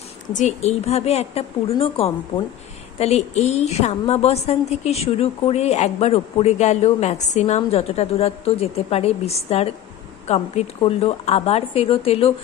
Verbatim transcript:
যে এইভাবে একটা পূর্ণ কম্পন, তাহলে এই সাম্যাবস্থান থেকে শুরু করে একবার ওপরে গেল, ম্যাক্সিমাম যতটা দূরত্ব যেতে পারে বিস্তার কমপ্লিট করলো, আবার ফেরত এলো